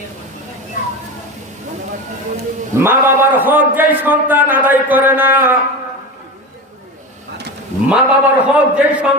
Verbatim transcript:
মা বাবার হক যে সন্তান আদায় করে না, মা বাবার হক যে